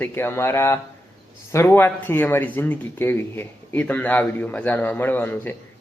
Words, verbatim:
કે અમારા શરૂઆતથી અમારી જિંદગી કેવી છે એ તમને આ વિડીયોમાં જાણવા મળવાનું છે.